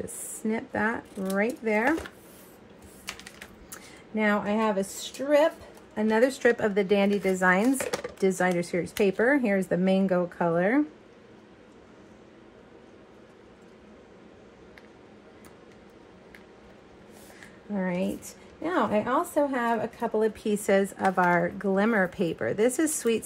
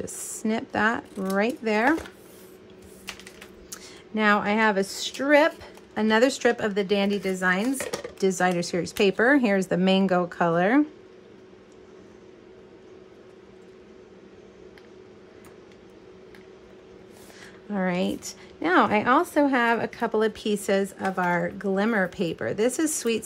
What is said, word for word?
Just snip that right there. Now I have a strip, another strip of the Dandy Designs Designer Series paper. Here's the mango color. All right, now I also have a couple of pieces of our glimmer paper. This is Sweet